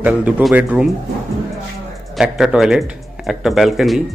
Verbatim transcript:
তাহলে দুটো বেডরুম, একটা টয়লেট, একটা ব্যালকনি,